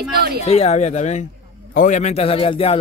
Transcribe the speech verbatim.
Historia. Sí, ya sabía también. Obviamente sabía el diablo.